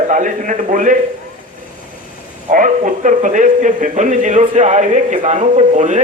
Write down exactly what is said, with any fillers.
पैंतालीस मिनट बोले और उत्तर प्रदेश के विभिन्न जिलों से आए हुए किसानों को बोलने